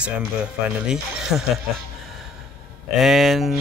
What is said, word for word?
Amber finally. And